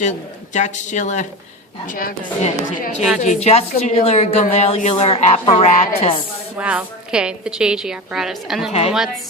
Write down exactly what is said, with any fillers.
juxtalar, J G, juxtalar glomerular apparatus. Wow. Okay, the J G apparatus, and then okay. what's